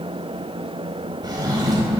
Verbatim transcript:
(no speech)